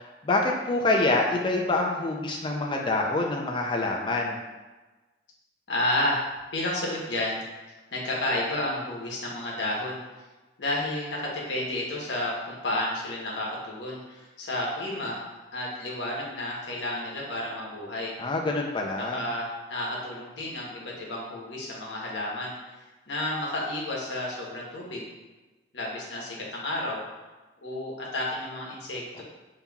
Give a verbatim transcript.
Bakit po kaya iba-iba ang hugis ng mga dahon ng mga halaman? Ah, bilang sagot dyan, nagkakaiba ang hugis ng mga dahon dahil nakadepende ito sa kung paano sila nakakatugon sa klima at liwanag na kailangan nila para mabuhay. Ah, ganun Tsaka pala. nakakatulong din ang iba't ibang hugis sa mga halaman na makaiwas sa sobrang tubig, labis na sikat ng araw, o atake ng mga insekto.